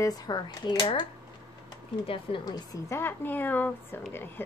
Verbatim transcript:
This is her hair. You can definitely see that now. So I'm going to hit